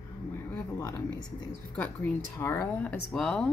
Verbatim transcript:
We have a lot of amazing things. We've got green Tara as well.